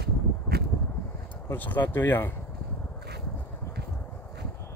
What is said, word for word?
What's got to ya?